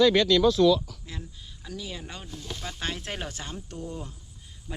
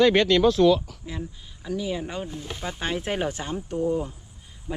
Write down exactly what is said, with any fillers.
ใส่เบ็ดนี่บ่สู้แม่นอันนี้เอาปลาไตใส่แล้วสามตัว